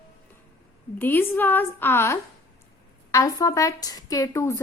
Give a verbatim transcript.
These was our alphabet K to Z.